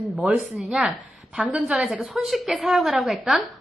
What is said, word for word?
뭘 쓰느냐? 방금 전에 제가 손쉽게 사용하라고 했던